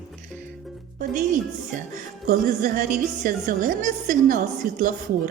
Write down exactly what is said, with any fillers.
Подивіться, коли загорівся зелений сигнал світлофора,